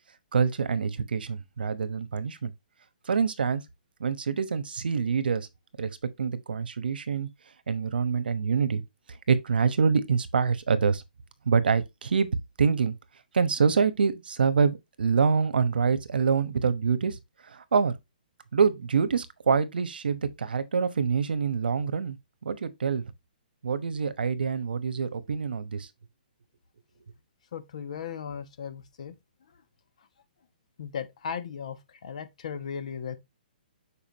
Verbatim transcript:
culture, and education rather than punishment. For instance, when citizens see leaders respecting the constitution, environment, and unity, it naturally inspires others. But I keep thinking, can society survive long on rights alone without duties? Or do duties quietly shape the character of a nation in long run? What you tell? What is your idea and what is your opinion of this? So, to be very honest, I would say that idea of character really re-